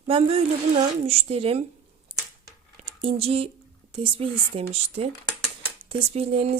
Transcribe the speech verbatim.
Ben böyle buna müşterim inci tesbih istemişti. Tesbihleriniz